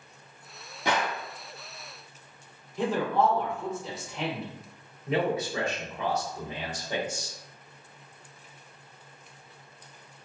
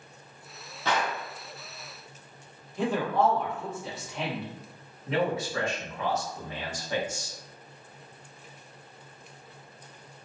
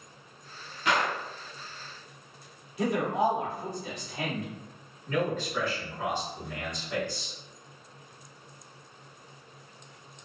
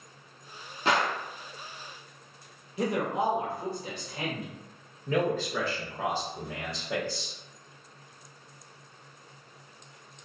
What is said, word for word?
Hither all our footsteps tend. No expression crossed the man's face.